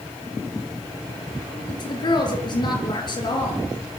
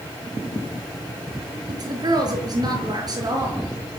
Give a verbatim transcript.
To the girls, it was not larks at all.